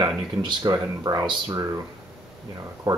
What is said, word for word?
And you can just go ahead and browse through, you know, a chord